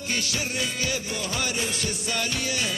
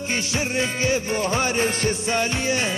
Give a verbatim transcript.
की शिर्क वो हारिस सालिया है।